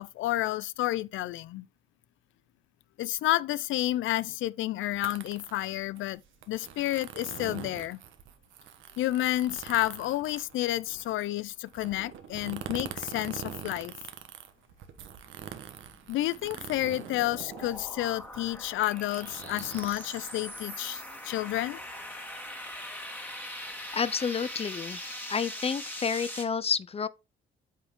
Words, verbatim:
of oral storytelling. It's not the same as sitting around a fire, but the spirit is still there. Humans have always needed stories to connect and make sense of life. Do you think fairy tales could still teach adults as much as they teach children? Absolutely. I think fairy tales grow